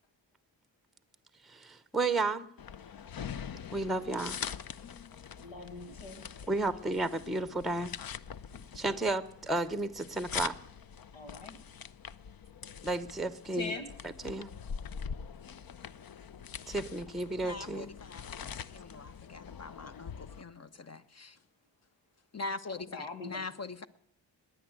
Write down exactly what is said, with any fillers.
Well, y'all, we love y'all. We hope that you have a beautiful day. Chantel, uh, give me to ten o'clock. All right. Lady Tiff, can ten? You at ten? Tiffany, can you be there at ten? I forgot about my uncle's funeral today. nine forty-five. nine forty-five.